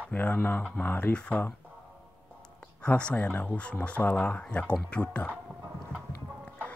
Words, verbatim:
kupeana maarifa hasa yanayohusu masuala ya kompyuta.